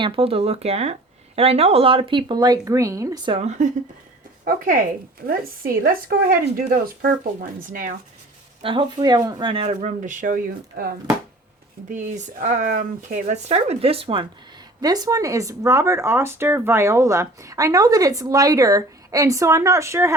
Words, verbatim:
sample to look at. And I know a lot of people like green, so... Okay, let's see. Let's go ahead and do those purple ones now. Uh, hopefully I won't run out of room to show you um, these. Um, okay, let's start with this one. This one is Robert Oster Viola. I know that it's lighter, and so I'm not sure how